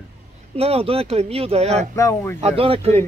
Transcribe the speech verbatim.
Não, dona Clemilda é a... Tá onde? A dona Clemilda.